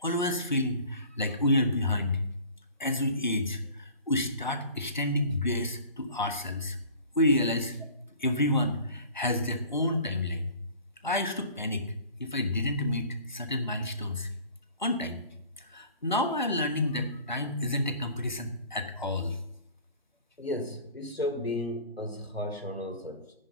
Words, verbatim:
always feeling like we are behind. As we age, we start extending grace to ourselves. We realize everyone has their own timeline. I used to panic if I didn't meet certain milestones on time. Now I am learning that time isn't a competition at all. Yes, we stop being as harsh on ourselves.